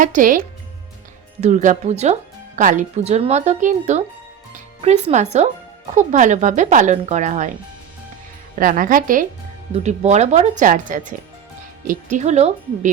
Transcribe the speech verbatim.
হাটে দুর্গাপুজো, কালী পুজোর মতো কিন্তু ক্রিসমাসও খুব ভালোভাবে পালন করা হয়। রানাঘাটে দুটি বড় বড় চার্চ আছে। একটি হলো